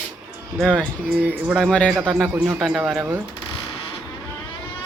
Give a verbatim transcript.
ഇത് ഈ ഇവിടം വരെയൊക്കെ തന്നെ കുഞ്ഞുട്ടൻ്റെ വരവ്.